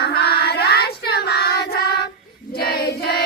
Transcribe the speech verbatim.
महाराष्ट्र माझा जय जय